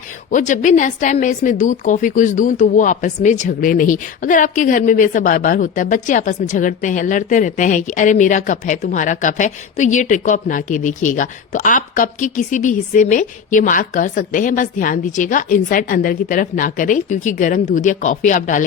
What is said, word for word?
और जब भी नेक्स्ट टाइम मैं इसमें दूध कॉफी कुछ दूं तो वो आपस में झगड़े नहीं। अगर आपके घर में भी ऐसा बार बार होता है, बच्चे आपस में झगड़ते हैं, लड़ते रहते हैं कि अरे मेरा कप है तुम्हारा कप है, तो ये ट्रिक को अपना के देखिएगा। तो आप कप के किसी भी हिस्से में ये मार्क कर सकते हैं, बस ध्यान दीजिएगा इनसाइड अंदर की तरफ ना करें, क्योंकि गर्म दूध या कॉफी आप डालें